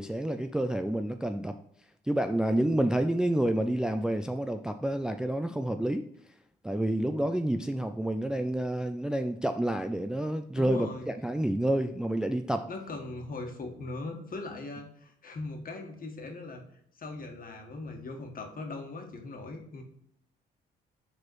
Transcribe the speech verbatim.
sáng là cái cơ thể của mình nó cần tập. Chứ bạn là những mình thấy những cái người mà đi làm về xong bắt đầu tập á, là cái đó nó không hợp lý. Tại vì lúc đó cái nhịp sinh học của mình nó đang nó đang chậm lại để nó rơi vào cái trạng thái nghỉ ngơi mà mình lại đi tập. Nó cần hồi phục nữa, với lại một cái em chia sẻ nữa là sau giờ làm á mà vô phòng tập nó đông quá chịu không nổi.